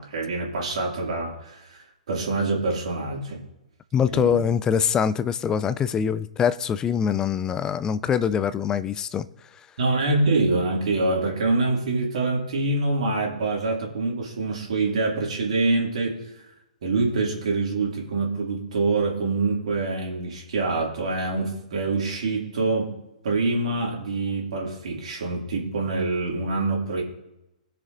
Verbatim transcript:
che viene passato da personaggio a personaggio. Molto interessante questa cosa, anche se io il terzo film non, non credo di averlo mai visto. No, neanche io, neanche io, eh, perché non è un film di Tarantino, ma è basato comunque su una sua idea precedente e lui penso che risulti come produttore comunque invischiato. È, un- è uscito prima di Pulp Fiction, tipo nel, un anno prima.